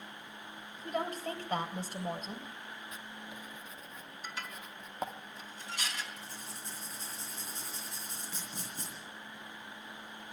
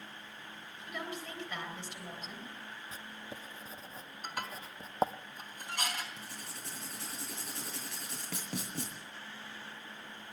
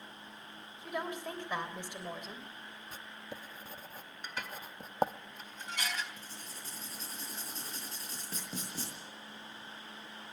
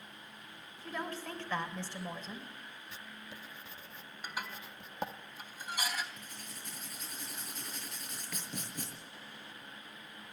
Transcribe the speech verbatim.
You don't think that, Mister Morton.